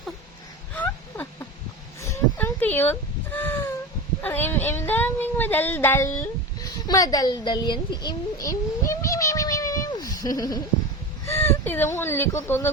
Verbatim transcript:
Ang cute. Ang im-im daming madaldal. Madaldal yan si im-im. Im-im-im-im-im. Tignan mo, ang likot.